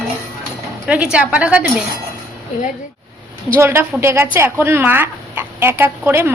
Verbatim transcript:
এবার কি চা পাতা খাওয়া দেবে? এবার ঝোলটা ফুটে গেছে, এখন মা এক এক করে